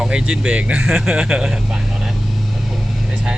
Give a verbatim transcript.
ของเอนจินเบรกนะปั่นตอนนั้นไม่ใช่